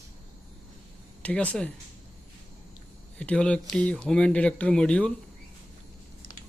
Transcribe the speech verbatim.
ঠিক আছে, এটি হলো একটি হোম অ্যান্ড ডিরেক্টরি মডিউল।